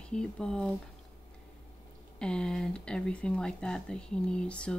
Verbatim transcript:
heat bulb and everything like that that he needs. So